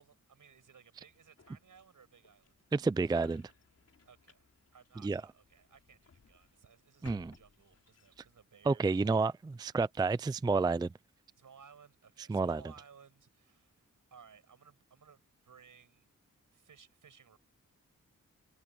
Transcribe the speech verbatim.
I mean, is it like a big? Is it a tiny island or a big island? It's a big island. Okay. I'm not, Yeah. Okay, I can't do the guns. This is like Mm. jungle. There's no, there's no bears. Okay, you know what? Scrap that. It's a small island. Small island. Okay. Small, small island. island. All right. I'm gonna I'm gonna bring fish fishing